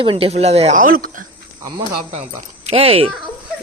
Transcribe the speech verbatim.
பண்ணிட்டே ஃபுல்லாவே அவளுக்கு அம்மா சாப்பிட்டாங்கப்பா. ஏய்